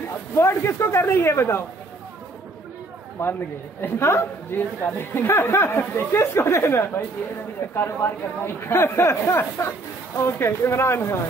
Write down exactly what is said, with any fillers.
Vote किसको कर रही है बताओ? मान गए हाँ? जेल से किसको देना? कारोबार करना। ओके, इमरान खान।